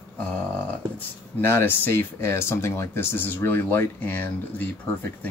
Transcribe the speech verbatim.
Uh, it's not as safe as something like this. This is really light and the perfect thing.